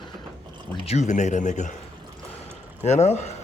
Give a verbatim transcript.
rejuvenate a nigga. You know?